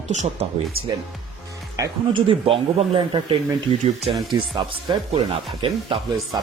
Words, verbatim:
আত্মসত্ত্বা হয়েছিলেন। এখনো যদি বঙ্গবাংলা এন্টারটেইনমেন্ট ইউটিউব চ্যানেলটি সাবস্ক্রাইব করে না থাকেন তাহলে